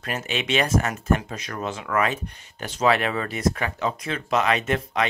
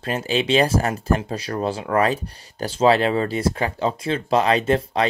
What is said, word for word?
print A B S and the temperature wasn't right. That's why there were these cracks occurred, but I def I